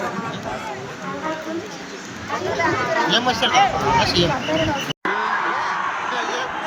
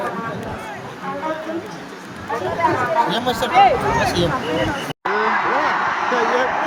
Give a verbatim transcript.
Yan, master. Kasi yun.